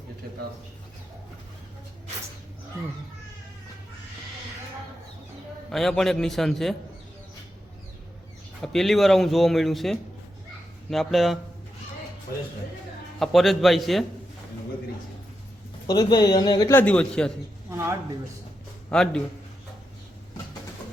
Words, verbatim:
येते तास અહીંયા પણ એક નિશાન છે આ પહેલી વાર હું જોવા મળ્યું છે ને આપણે આ પરેશભાઈ છે પરેશભાઈ અને કેટલા દિવસ થયા છે આઠ દિવસ આઠ દિવસ